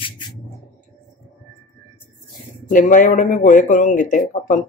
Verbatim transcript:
लिंबाएवढे मी गोळे करून घेते. आपण